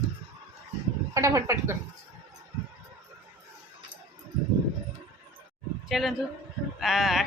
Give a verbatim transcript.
फटाफट पटकन चलो तो